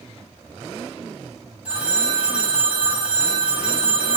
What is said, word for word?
(no speech)